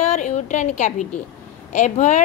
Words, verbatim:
your uterine cavity. Avoid